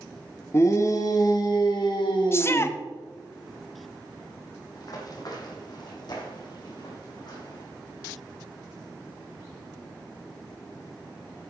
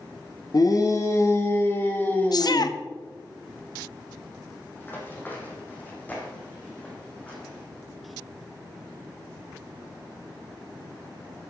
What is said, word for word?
Ooh. Shit.